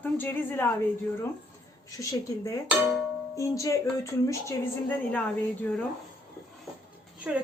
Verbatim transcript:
Ceviz ilave ediyorum. Şu şekilde ince öğütülmüş cevizimden ilave ediyorum. Şöyle